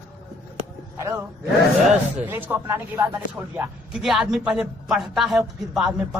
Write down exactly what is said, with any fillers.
Hello, yes. English को अपनाने के बाद मैंने छोड़ दिया, क्योंकि आदमी पहले पढ़ता है फिर बाद में